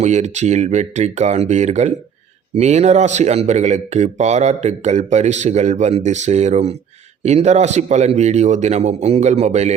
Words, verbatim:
முயற்சியில் வெற்றி காண்பீர்கள். மீனராசி அன்பர்களுக்கு பாராட்டுக்கள், பரிசுகள் வந்து சேரும். இந்த ராசி பலன் வீடியோ தினமும் உங்கள் மொபைலில்